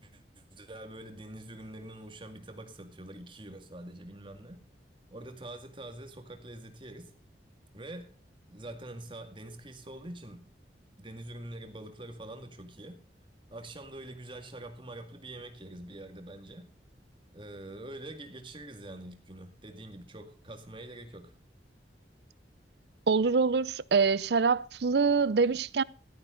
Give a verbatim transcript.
Mesela böyle deniz ürünlerinden oluşan bir tabak satıyorlar. iki euro sadece bilmem ne. Orada taze taze sokak lezzeti yeriz. Ve zaten hani sa- deniz kıyısı olduğu için deniz ürünleri, balıkları falan da çok iyi. Akşam da öyle güzel şaraplı maraplı bir yemek yeriz bir yerde bence. Ee, öyle ge- geçiririz yani ilk günü. Dediğin gibi çok kasmaya gerek yok. Olur olur. Ee, şaraplı demişken